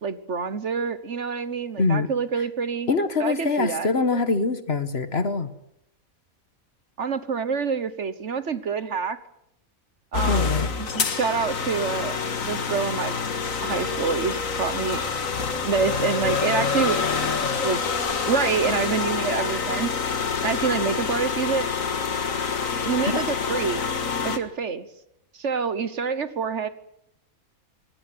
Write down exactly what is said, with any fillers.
like bronzer, you know what I mean? Like that could hmm look really You pretty. know, to So I this could day, I see still that. don't know how to use bronzer at all. On the perimeters of your face. You know what's a good hack? Um, shout out to uh, this girl in my high school who taught me this, and like it actually was right, and I've been using it ever since. And I've seen like makeup artists use it. You make like a crease with your face. So you start at your forehead,